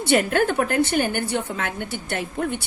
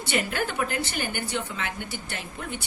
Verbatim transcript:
In general, the potential energy of a magnetic dipole, which